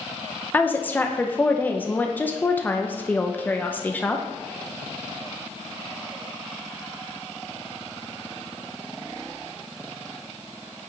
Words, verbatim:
I was at Stratford four days and went just four times to the old curiosity shop.